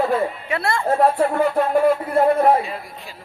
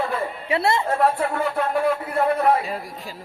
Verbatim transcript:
কেন এই বাচ্চাগুলো জঙ্গলের দিকে যাবে ভাই।